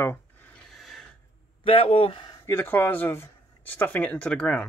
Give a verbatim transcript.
So that will be the cause of stuffing it into the ground.